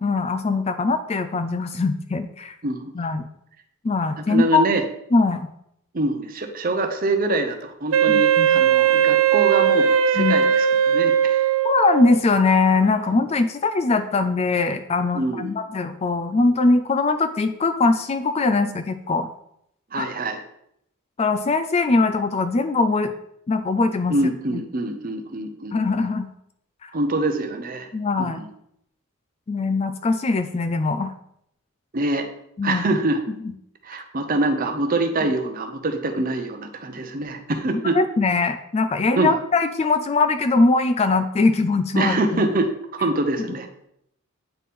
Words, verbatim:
うん、遊んだかなっていう感じがするんで、うん、はい。まあ、なかなかね、はい、うん、小学生ぐらいだと本当にあの学校がもう世界ですからね。そうなんですよね。なんか本当一大事だったんで、あの、うん、なんていうかこう、本当に子供にとって一個一個は深刻じゃないですか、結構。はいはい。だから先生に言われたことが全部覚え、なんか覚えてますよ。本当ですよね。はい。ね、懐かしいですね、でも。ね。またなんか戻りたいような、戻りたくないようなって感じですね。そうですね。なんかやり直したい気持ちもあるけど、もういいかなっていう気持ちもある。本当ですね。